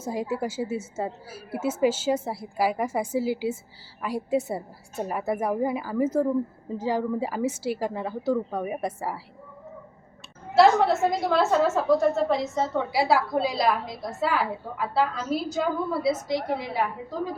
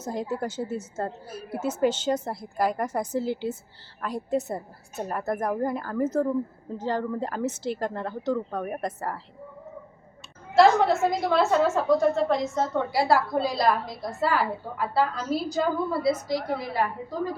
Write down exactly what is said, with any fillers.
आहे ते कसे दिसतात, किती स्पेशियस आहेत, काय काय फॅसिलिटीज आहेत ते सर्व. चला आता जाऊया आणि आम्ही जो रूम म्हणजे ज्या रूममध्ये आम्ही स्टे करणार आहोत तो रूम पाहूया कसा आहे. तर मग जसं मी तुम्हाला सर्व सभोवतालचा परिसर थोडक्यात दाखवलेला आहे कसा आहे तो. आता आम्ही ज्या रूममध्ये स्टे केलेला आहे तो मी